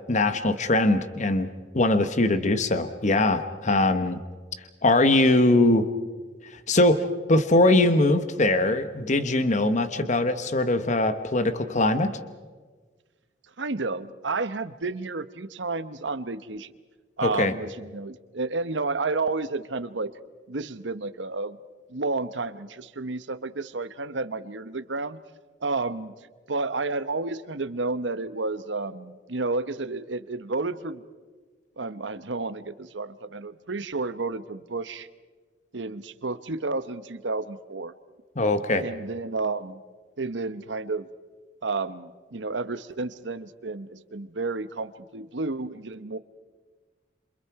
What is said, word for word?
national trend and one of the few to do so. Yeah. Um, are you, so before you moved there, did you know much about its sort of uh, political climate? Kind of. I have been here a few times on vacation. Okay. Um, as you know, and, and you know, I, I always had kind of like, this has been like a, a long time interest for me, stuff like this. So I kind of had my ear to the ground. Um, but I had always kind of known that it was, um, you know, like I said, it, it, it voted for, um, I don't want to get this wrong, I'm pretty sure it voted for Bush in both two thousand and two thousand four. Oh, okay. And then, um, and then kind of, um, you know, ever since then, it's been, it's been very comfortably blue and getting more